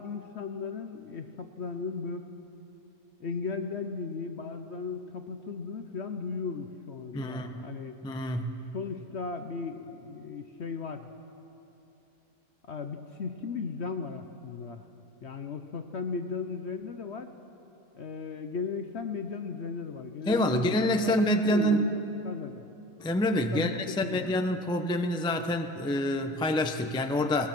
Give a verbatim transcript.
insanların hesaplarının böyle engellendiğini, bazılarının kapatıldığını falan duyuyoruz şu anda. Hmm. Hani hmm. sonuçta bir şey var, bir çirkin bir düzen var aslında. Yani o sosyal medyanın üzerinde de var, e, geleneksel medyanın üzerinde de var. Geleneksel Eyvallah, geleneksel medyanın, Emre Bey, geleneksel medyanın problemini zaten e, paylaştık. Yani orada